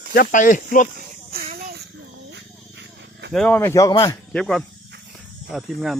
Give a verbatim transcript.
จะไปรถเดี๋ยวเอามาไม่เขียวกันมาเก็บก่อนทีมงาน